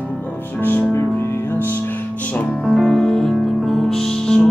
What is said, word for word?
Love's experience, some good, but most so